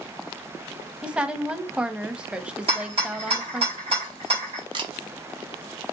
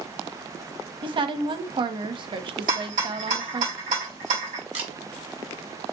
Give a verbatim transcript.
He sat in one corner, stretched his legs out on the front